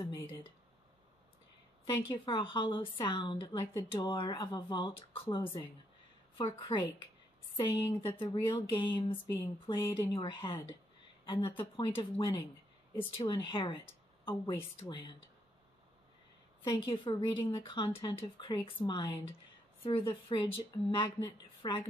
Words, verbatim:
Mated. Thank you for a hollow sound like the door of a vault closing, for Crake saying that the real game's being played in your head, and that the point of winning is to inherit a wasteland. Thank you for reading the content of Crake's mind through the fridge magnet fragment